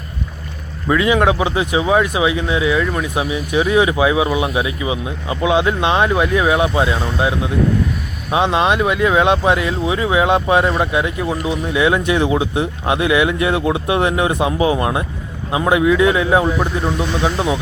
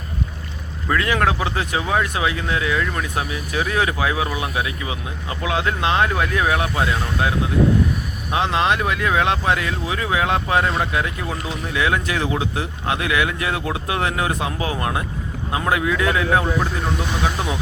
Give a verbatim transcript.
വിഴിഞ്ഞംകടപ്പുറത്ത് ചൊവ്വാഴ്ച വൈകുന്നേരം ഏഴ് മണി സമയം ചെറിയൊരു ഫൈബർ വള്ളം കരയ്ക്ക് വന്ന് അപ്പോൾ അതിൽ നാല് വലിയ വേളാപ്പാരയാണ് ഉണ്ടായിരുന്നത്. ആ നാല് വലിയ വേളാപ്പാരയിൽ ഒരു വേളാപ്പാര ഇവിടെ കരയ്ക്ക് കൊണ്ടുവന്ന് ലേലം ചെയ്ത് കൊടുത്ത് അത് ലേലം ചെയ്ത് കൊടുത്തത് തന്നെ ഒരു സംഭവമാണ്. നമ്മുടെ വീഡിയോയിലെല്ലാം ഉൾപ്പെടുത്തിയിട്ടുണ്ടെന്ന് കണ്ടു നോക്കാം.